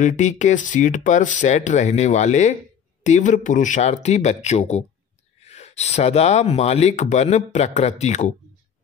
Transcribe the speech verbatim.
Authority के seat पर set रहने वाले तीव्र पुरुषार्थी बच्चों को, सदा मालिक बन प्रकृति को।